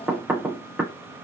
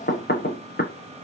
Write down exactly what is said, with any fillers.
(no speech)